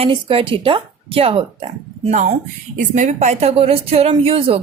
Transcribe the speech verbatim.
Sine square theta क्या होता है। नाउ इसमें भी पाइथागोरस थ्योरम यूज होगा।